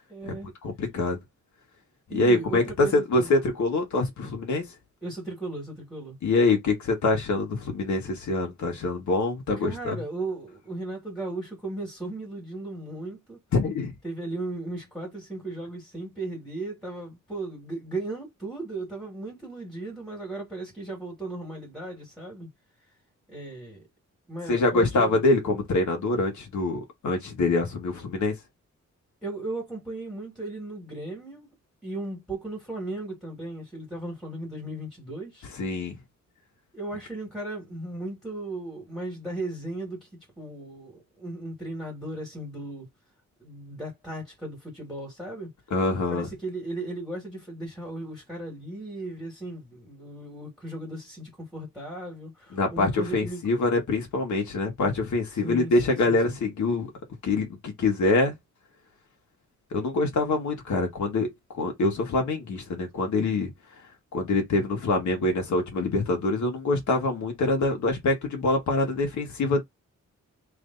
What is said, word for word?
É muito complicado. E aí, como é que tá sendo? Você é tricolor? Torce pro Fluminense? Eu sou tricolor, eu sou tricolor. E aí, o que que você tá achando do Fluminense esse ano? Tá achando bom? Tá gostando? Cara, o, o Renato Gaúcho começou me iludindo muito. Teve ali uns quatro, cinco jogos sem perder. Tava, pô, ganhando tudo. Eu tava muito iludido, mas agora parece que já voltou à normalidade, sabe? É, mas você já gostava eu... dele como treinador antes, do, antes dele assumir o Fluminense? Eu, eu acompanhei muito ele no Grêmio. E um pouco no Flamengo também. Acho que ele estava no Flamengo em dois mil e vinte e dois. Sim. Eu acho ele um cara muito mais da resenha do que, tipo, um, um treinador, assim, do, da tática do futebol, sabe? Uhum. Parece que ele, ele, ele gosta de deixar os, os caras livres, assim, o, o jogador se sentir confortável. Na parte ofensiva, ele... né, principalmente, né? Parte ofensiva, sim, ele deixa a galera seguir o, o, que, ele, o que quiser. Eu não gostava muito, cara, quando eu, eu sou flamenguista, né? Quando ele, quando ele teve no Flamengo aí nessa última Libertadores, eu não gostava muito, era da, do aspecto de bola parada defensiva